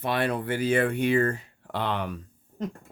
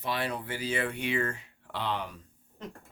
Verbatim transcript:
final video here. Um,